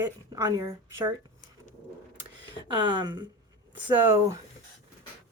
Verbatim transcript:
it on your shirt. Um, so